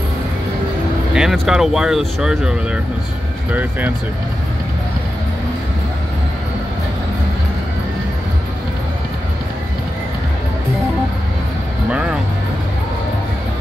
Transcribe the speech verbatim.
And it's got a wireless charger over there. It's very fancy.